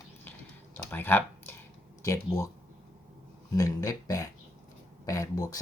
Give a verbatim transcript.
ต่อไปครับเจ็ดบวกหนึ่งได้แปด แปดบวก